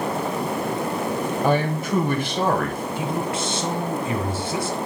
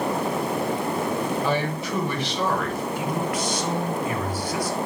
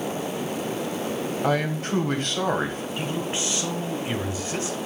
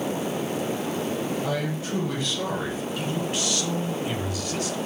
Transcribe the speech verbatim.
I am truly sorry. You look so irresistible.